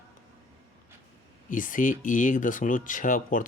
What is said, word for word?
इसे एक दशमलव छः